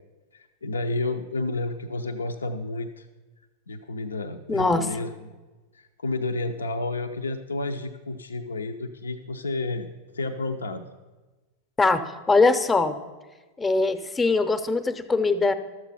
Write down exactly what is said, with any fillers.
E daí eu, eu me lembro que você gosta muito de comida Nossa, japonesa, comida oriental. Eu queria ter umas dicas contigo aí do que que você tem aprontado. tá. Olha só. É, sim, eu gosto muito de comida.